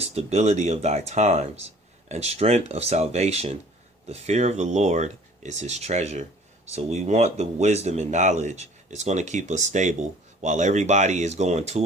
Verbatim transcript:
stability of thy times, and strength of salvation. The fear of the Lord is his treasure. So we want the wisdom and knowledge. It's going to keep us stable while everybody is going to